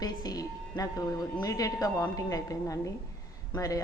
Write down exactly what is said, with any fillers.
చెప్పేసి నాకు ఇమీడియట్గా వామిటింగ్ అయిపోయిందండి. మరి